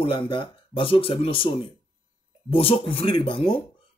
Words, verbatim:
Olanda bazo sabino soni bozo couvrir bango